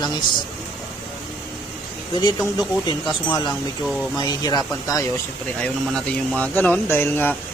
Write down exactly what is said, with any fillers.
langis. Pwede itong dukutin, kaso nga lang medyo mahihirapan tayo. Siyempre ayaw naman natin yung mga ganon dahil nga